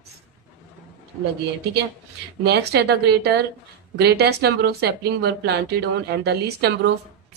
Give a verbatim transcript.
लगी है, ठीक है। नेक्स्ट है the greater greatest number of sapling were planted on and the least number of